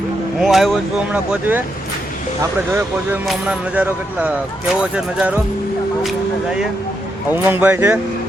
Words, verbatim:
હું આવ્યો છું હમણાં કોજવે. આપણે જોઈએ કોજવેમાં હમણાં નજારો કેટલા કેવો છે નજારો જઈએ. ઉમંગભાઈ છે